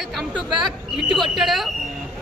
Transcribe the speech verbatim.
Come to back hit కొట్టాడు.